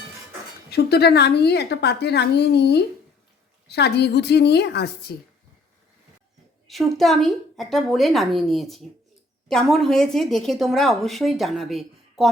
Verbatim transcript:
শুক্তোটা নামিয়ে একটা পাত্রে নামিয়ে নিয়ে সাজিয়ে গুছিয়ে নিয়ে আসছি। শুক্তো আমি একটা বলে নামিয়ে নিয়েছি। কেমন হয়েছে দেখে তোমরা অবশ্যই জানাবে।